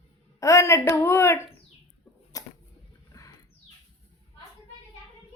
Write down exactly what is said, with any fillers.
ओ नड्डू उठ.